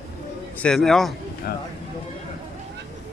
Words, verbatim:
Se, ja. Ja.